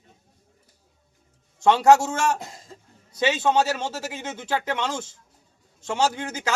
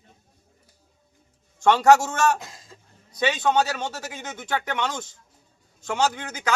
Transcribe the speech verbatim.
সংখ্যাগুরুরা সেই সমাজের মধ্যে থেকে যদি দু চারটে মানুষ সমাজ বিরোধী